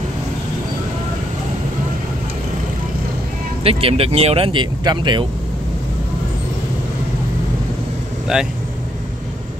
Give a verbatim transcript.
Tiết kiệm được nhiều đó anh chị, một trăm triệu. Đây